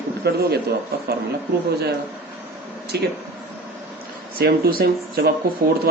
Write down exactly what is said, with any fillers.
Put कर दोगे तो आपका फॉर्मूला प्रूव हो जाएगा। ठीक है, सेम टू सेम जब आपको फोर्थ